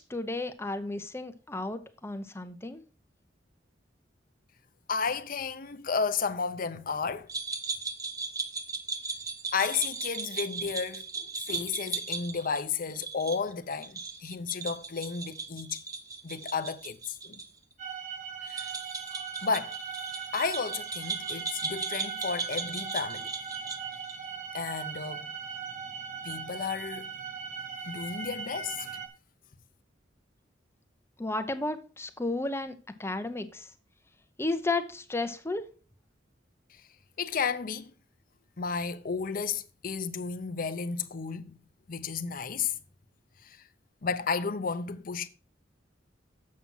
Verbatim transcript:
today are missing out on something? I think uh, some of them are. I see kids with their faces in devices all the time instead of playing with each with other kids. But I also think it's different for every family, and uh, people are doing their best. What about school and academics? Is that stressful? It can be. My oldest is doing well in school, which is nice, but I don't want to push